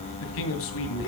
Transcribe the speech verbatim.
the King of Sweden.